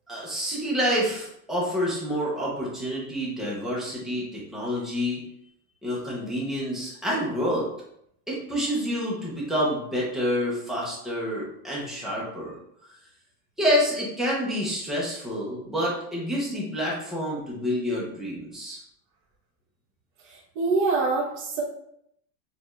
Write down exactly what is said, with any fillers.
Uh, city life offers more opportunity, diversity, technology, you know, convenience, and growth. It pushes you to become better, faster, and sharper. Yes, it can be stressful, but it gives the platform to build your dreams. Yeah, so